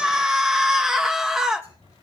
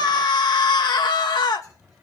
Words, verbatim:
(no speech)